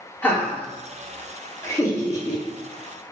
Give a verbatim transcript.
Ha.